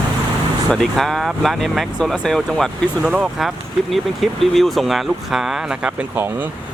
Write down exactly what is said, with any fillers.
สวัสดีครับร้าน เอ็ม แม็กซ์ Solar Cell จังหวัดพิษณุโลกครับคลิปนี้เป็นคลิปรีวิวส่งงานลูกค้านะครับเป็นของ